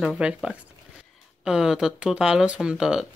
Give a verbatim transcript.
the red box. Uh, the two dollars from the